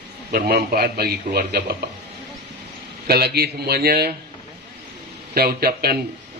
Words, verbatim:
bermanfaat bagi keluarga Bapak. Sekali lagi semuanya saya ucapkan